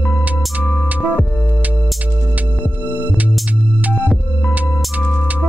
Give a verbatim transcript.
(no speech)